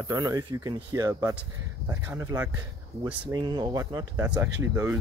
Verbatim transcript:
I don't know if you can hear, but that kind of like whistling or whatnot, that's actually those